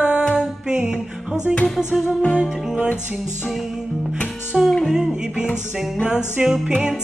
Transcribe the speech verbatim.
變，可惜一不小心拉斷愛前線，相戀已變成爛笑片。